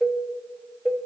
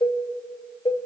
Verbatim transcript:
(no speech)